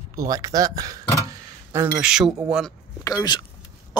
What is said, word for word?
like that, and the shorter one goes